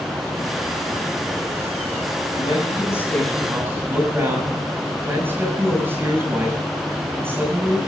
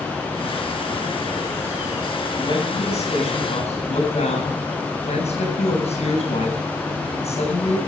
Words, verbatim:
Just this session of slow down and set your observe mode. Suddenly